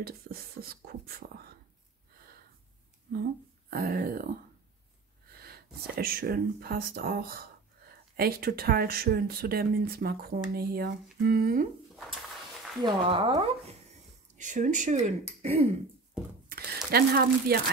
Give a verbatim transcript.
Das ist das Kupfer. Ne? Also, sehr schön. Passt auch echt total schön zu der Minzmakrone hier. Hm? Ja, schön, schön. Dann haben wir